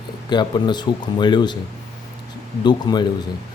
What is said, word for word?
કે આપણને સુખ મળ્યું છે દુઃખ મળ્યું છે